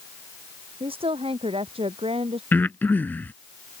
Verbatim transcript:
He still hankered after a grand...